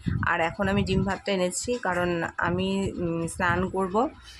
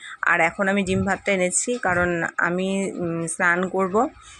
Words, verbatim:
আর এখন আমি ডিম ভাতটা এনেছি কারণ আমি স্নান করব